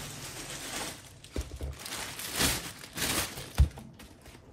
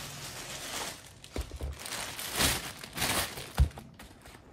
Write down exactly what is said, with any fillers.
(no speech)